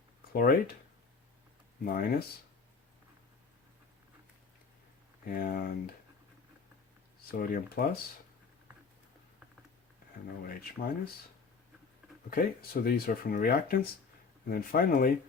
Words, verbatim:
chlorate minus, and sodium plus, and OH minus. Okay, so these are from the reactants. And then finally,